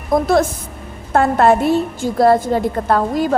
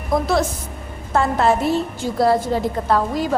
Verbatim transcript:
Untuk stand tadi juga sudah diketahui